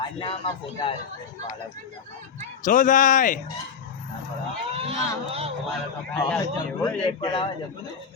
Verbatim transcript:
આનામાં ફોટા ચોદાય